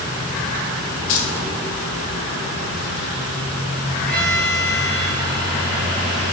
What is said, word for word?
(no speech)